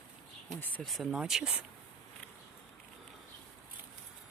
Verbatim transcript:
Ось це все начіс.